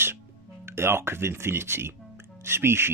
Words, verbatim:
The Arc of Infinity. Species.